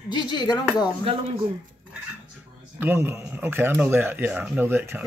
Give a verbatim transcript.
Gigi, galunggong. Galunggong. Galunggong. Okay, I know that. Yeah, I know that kind of.